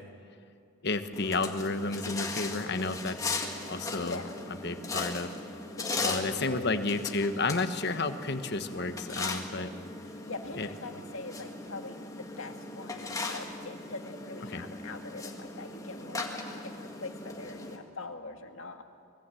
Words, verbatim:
if the algorithm is in your favor. I know that's also a big part of uh, the same with like YouTube. I'm not sure how Pinterest works, um, but yeah, Pinterest it, I would say is like probably the best one. It doesn't really okay. have an algorithm like that. You get different places whether you have followers or not.